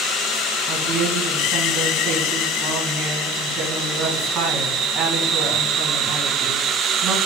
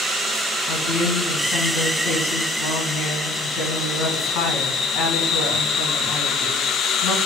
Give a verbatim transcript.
Our beings and ten-day faces, long hair, and generally less fire, adding to our unpleasant attitude.